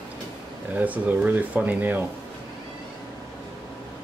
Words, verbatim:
Yeah, this is a really funny nail.